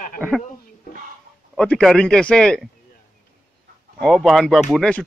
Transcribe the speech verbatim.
Oh, digaring kesik. Oh, bahan bambunya sudah